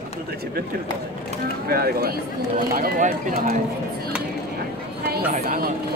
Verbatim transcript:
都對前邊邊個？咩啊？你講咩？打嗰個喺邊度係？邊度係打我？